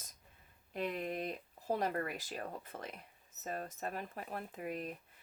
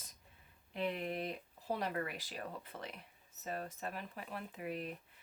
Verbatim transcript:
a whole number ratio, hopefully. So seven point one three